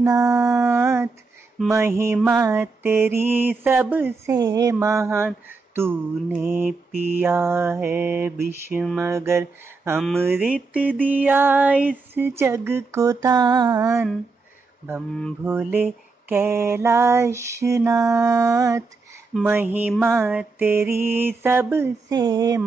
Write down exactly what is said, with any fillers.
नाथ, महिमा तेरी सबसे महान। तूने पिया है विष मगर अमृत दिया इस जग को तान। बम भोले कैलाश नाथ, महिमा तेरी सबसे